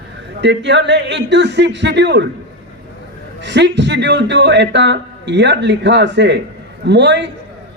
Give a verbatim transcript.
তেতিয়াহ'লে এইটো six schedule six শিডিউলটো এটা ইয়াত লিখা আছে মই